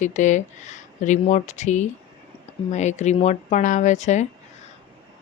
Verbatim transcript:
રીતે રિમોટથી એક રિમોટ પણ આવે છે